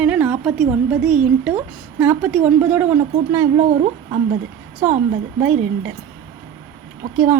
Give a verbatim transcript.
ஏன்னா நாற்பத்தி ஒன்பது இன்ட்டு நாற்பத்தி ஒன்பதோட ஒன்று கூட்டினா எவ்வளோ வரும் ஐம்பது. ஸோ ஐம்பது பை ரெண்டு. ஓகேவா?